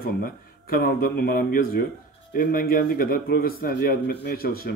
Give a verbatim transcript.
telefonla. Kanalda numaram yazıyor. Elimden geldiği kadar profesyonelce yardım etmeye çalışıyorum.